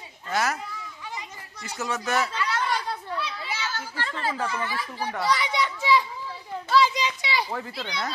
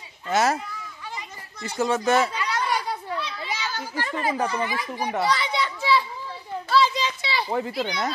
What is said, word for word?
হ্যাঁ স্কুল বাদ দে স্কুল কোনটা তোমার স্কুল কোনটা ওই ভিতরে না